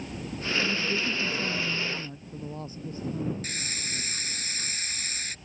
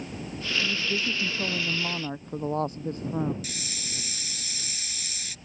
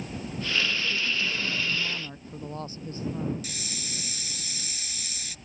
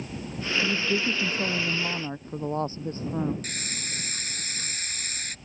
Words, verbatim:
He was busy consoling the monarch for the loss of his throne.